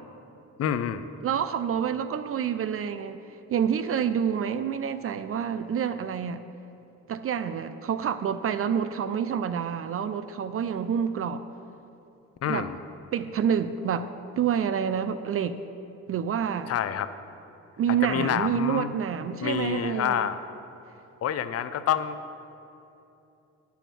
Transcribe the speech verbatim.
อืมอืมเราก็ขับรถไปแล้วก็ลุยไปเลยไงอย่างที่เคยดูไหมไม่แน่ใจว่าเรื่องอะไรอ่ะสักอย่างอ่ะเขาขับรถไปแล้วรถเขาไม่ธรรมดาแล้วรถเขาก็ยังหุ้มเกราะอืมแบบปิดผนึกแบบด้วยอะไรนะแบบเหล็กหรือว่าใช่ครับมีอาจจะหนามีหนามมมีลวดหนามใช่มีไหมเออ อ่าโอ้ยอย่างนั้นก็ต้อง